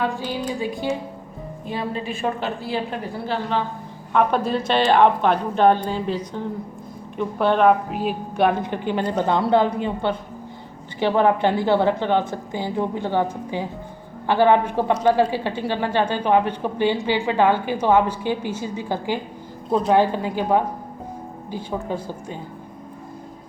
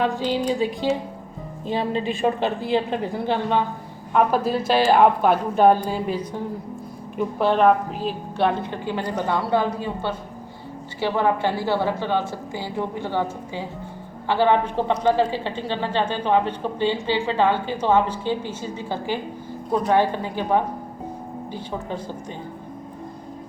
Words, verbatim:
नाज़रीन ये देखिए, ये हमने डिश आउट कर दी है अपना बेसन का हलवा। आपका दिल चाहे आप काजू डाल लें बेसन के ऊपर, आप ये गार्निश करके मैंने बादाम डाल दिए ऊपर। उसके बाद आप चांदी का वर्क लगा सकते हैं, जो भी लगा सकते हैं। अगर आप इसको पतला करके कटिंग करना चाहते हैं तो आप इसको प्लेन प्लेट पे डाल के तो आप इसके पीसेस भी करके को ड्राई करने के बाद डिश आउट कर सकते हैं।